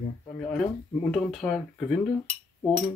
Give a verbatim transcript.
Ja, bei mir einmal im unteren Teil Gewinde, oben